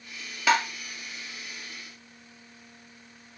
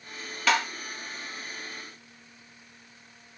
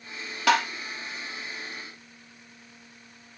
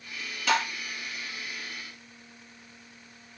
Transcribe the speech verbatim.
(no speech)